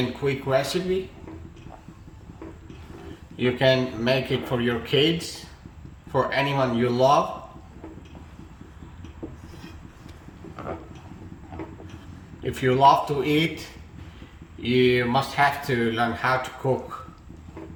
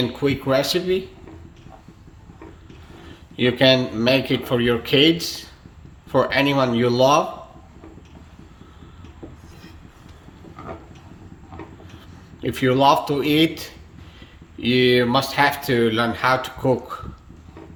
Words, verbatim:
quick recipe. You can make it for your kids, for anyone you love. If you love to eat, you must have to learn how to cook.